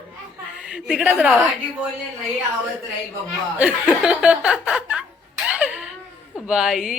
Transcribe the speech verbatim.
तिकडेच राहा. बोलले नाही आवडत राहील बाबा. बाई